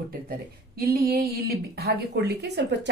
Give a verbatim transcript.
ಕೊಟ್ಟಿರ್ತಾರೆ. ಇಲ್ಲಿಯೇ ಇಲ್ಲಿ ಹಾಗೆ ಕೊಡ್ಲಿಕ್ಕೆ ಸ್ವಲ್ಪ